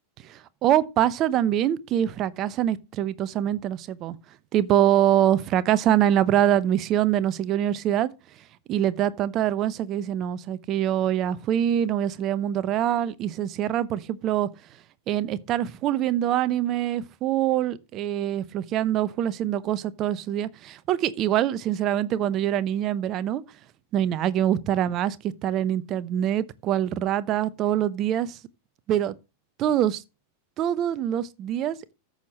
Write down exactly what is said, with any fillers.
O pasa también que fracasan estrepitosamente, no sé, po, tipo, fracasan en la prueba de admisión de no sé qué universidad y les da tanta vergüenza que dicen, no, sabes que yo ya fui, no voy a salir al mundo real y se encierran, por ejemplo, en estar full viendo anime, full eh, flojeando, full haciendo cosas todos esos días. Porque igual, sinceramente, cuando yo era niña en verano, no hay nada que me gustara más que estar en internet, cual rata, todos los días, pero todos, todos los días